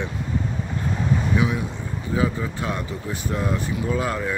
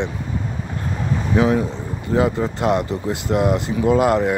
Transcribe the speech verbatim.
Abbiamo già trattato questa singolare